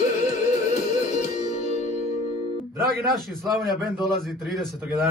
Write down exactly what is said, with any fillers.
Dragi naši, Slavonija bend dolazi tridesetog jedanaestog